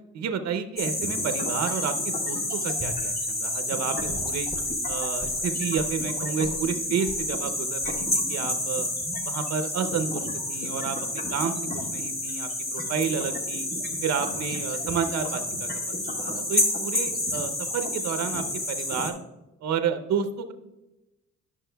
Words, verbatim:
ये बताइए कि ऐसे में परिवार और आपके दोस्तों का क्या रिएक्शन रहा जब आप इस पूरे अ, स्थिति या फिर मैं कहूँगा इस पूरे फ़ेज़ से जब आप गुज़र रही थी कि आप वहाँ पर असंतुष्ट थीं और आप अपने काम से खुश नहीं थीं, आपकी प्रोफ़ाइल अलग थी, फिर आपने अ, समाचार वाचिका का पद सँभाला। तो इस पूरे अ, सफ़र के दौरान आपके परिवार और दोस्तों का